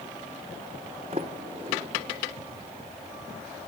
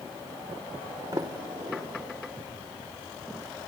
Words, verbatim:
(no speech)